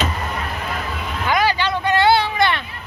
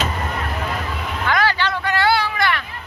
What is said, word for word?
હાલો ચાલુ કરો હમણાં.